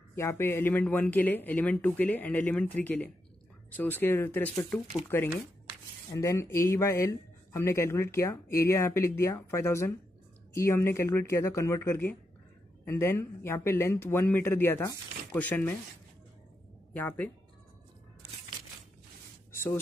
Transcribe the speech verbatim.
यहाँ पे element one के लिए, एलिमेंट टू के लिए एंड एलिमेंट थ्री के लिए। सो so, उसके रेस्पेक्ट टू पुट करेंगे and then A E by L हमने कैलकुलेट किया, एरिया यहाँ पे लिख दिया फाइव थाउजेंड, ई हमने कैलकुलेट किया था कन्वर्ट करके एंड देन यहाँ पे लेंथ वन मीटर दिया था क्वेश्चन में यहाँ पे। सो so,